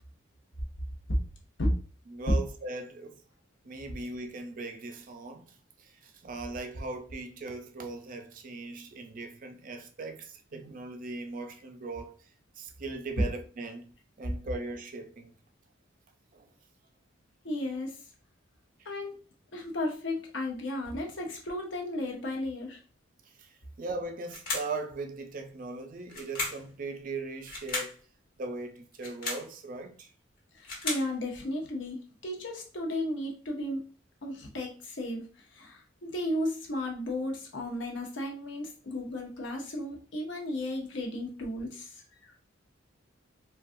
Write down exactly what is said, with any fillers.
Well said. Maybe we can break this on, uh, like how teachers' roles have changed in different aspects: technology, emotional growth, skill development, and career shaping. Yes, and perfect idea. Let's explore them layer by layer. Yeah, we can start with the technology. It has completely reshaped the way teacher works, right? Yeah, definitely. Teachers today need to be um, tech safe. They use smart boards, online assignments, Google Classroom, even A I grading tools.